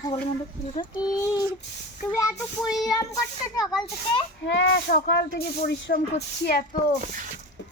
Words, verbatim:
সকালের মধ্যে পুজোটা তুমি এত পরিশ্রম করছো সকাল থেকে? হ্যাঁ সকাল থেকে পরিশ্রম করছি এত